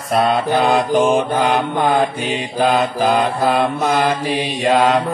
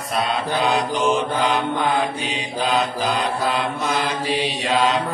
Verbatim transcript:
สัทธโตธัมมาทิตตาธัมมานิยาม